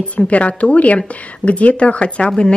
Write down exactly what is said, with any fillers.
температуре где-то хотя бы на